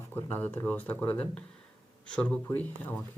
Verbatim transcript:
করে নাজাতের ব্যবস্থা করে দেন। সর্বোপরি আমাকে